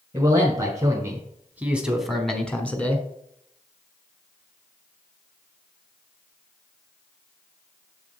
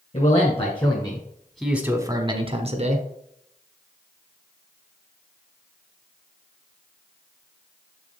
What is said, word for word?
It will end by killing me, he used to affirm many times a day.